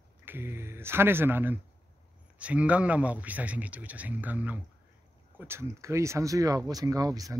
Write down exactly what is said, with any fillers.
그 산에서 나는 생강나무하고 비슷하게 생겼죠. 그죠? 생강나무. 꽃은 거의 산수유하고 생강하고 비슷한